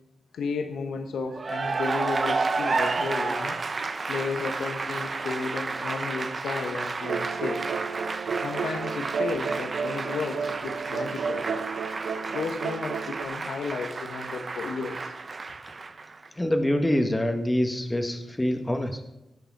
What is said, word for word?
create moments of unbelievable speed and joy, you know. Players attempting to even on the inside and playing safe. Sometimes it feels like when it works, it's magical. Those moments become highlights remembered for years. And the beauty is that these risks feel honest.